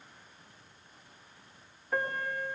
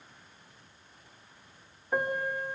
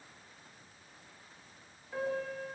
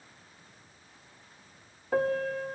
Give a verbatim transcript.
(no speech)